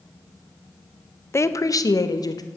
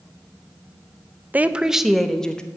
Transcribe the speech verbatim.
They appreciated you.